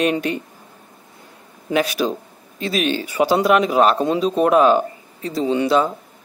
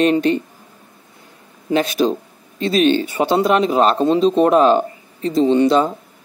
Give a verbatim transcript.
ఏంటి? నెక్స్ట్ ఇది స్వతంత్రానికి రాకముందు కూడా ఇది ఉందా?